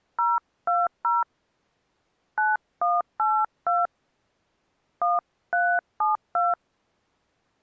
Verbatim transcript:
(no speech)